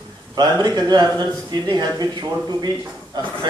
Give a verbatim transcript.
Primary congenital abstinence staining has been shown to be effective